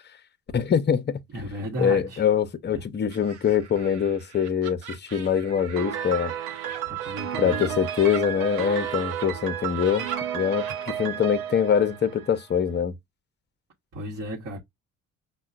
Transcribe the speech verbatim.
É É, é verdade. o, é o tipo de filme que eu recomendo você assistir mais de uma vez para Pra poder para ter entender. certeza, né? É, então, que você entendeu. E é um tipo de filme também que tem várias interpretações, né? Pois é, cara.